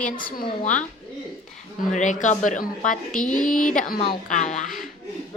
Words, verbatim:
Kalian semua, mereka berempat tidak mau kalah.